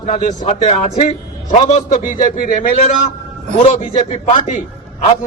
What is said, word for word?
আপনাদের সাথে আছি। সমস্ত বিজেপির এমএলএরা, পুরো বিজেপি পার্টি